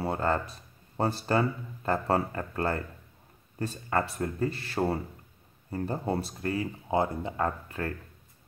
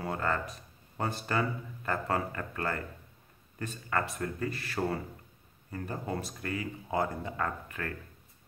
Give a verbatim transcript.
more apps. Once done, tap on apply. These apps will be shown in the home screen or in the app tray.